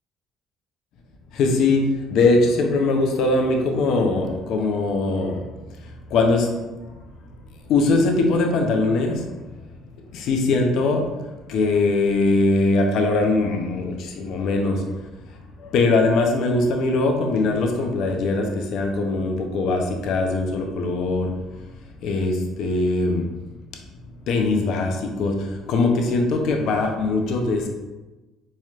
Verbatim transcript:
Sí, de hecho siempre me ha gustado a mí como, como cuando es- uso ese tipo de pantalones, sí siento que acaloran muchísimo menos. Pero además me gusta a mí luego combinarlos con playeras que sean como un poco básicas, de un solo color, este, tenis básicos, como que siento que va mucho de